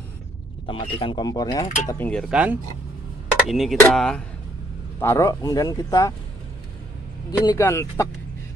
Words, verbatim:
Kita matikan kompornya, kita pinggirkan. Ini kita taruh, kemudian kita ginikan, tek.